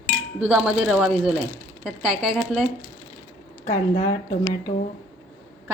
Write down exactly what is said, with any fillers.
दुधामध्ये रवा भिजवला आहे. त्यात काय काय घातलं आहे? कांदा, टोमॅटो,